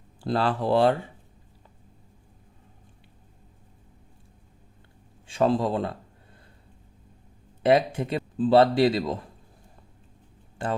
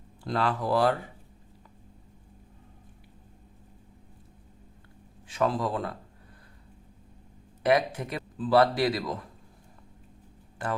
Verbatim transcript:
না হওয়ার সম্ভাবনা এক থেকে বাদ দিয়ে দেব।